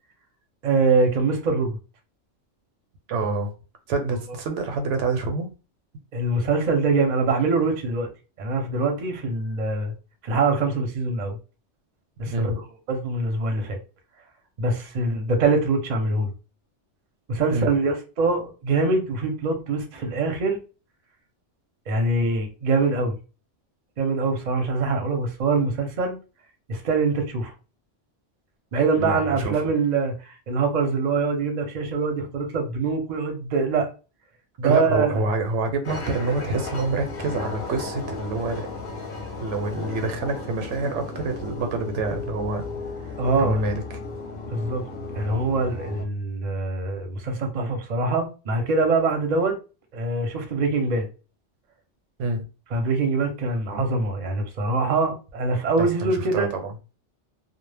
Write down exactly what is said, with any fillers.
آه كان مستر روبوت. اه، تصدق تصدق لحد دلوقتي عايز اشوفه. المسلسل ده جامد، انا بعمله رويتش دلوقتي، يعني انا في دلوقتي في ال- في الحلقه الخامسه من السيزون الاول، لسه بادئ مم. بادئ من الاسبوع اللي فات. بس ده تالت رويتش اعمله له. مسلسل مم. يا اسطى جامد، وفيه بلوت تويست في الاخر، يعني جامد قوي. جامد قوي بصراحه، مش عايز احرقه لك، بس هو المسلسل يستاهل إن انت تشوفه. بعيدا بقى عن لا، افلام هشوفه. ال- الهاكرز اللي هو يقعد يجيب لك شاشه ويقعد يخترق لك بنوك ويقعد، لا ده. لا، هو هو عاج- هو عاجبني اكتر ان هو تحس ان هو مركز على قصة اللي هو، لو اللي يدخلك في مشاعر اكتر البطل بتاعه اللي هو رامي اه مالك. بالظبط، يعني هو ال- ال- المسلسل تحفه بصراحه. مع كده بقى بعد دوت آه، شفت بريكنج باد. مم. فبريكنج باد كان عظمه يعني بصراحه. انا في اول بس انا سيزون شفتها كده، طبعا.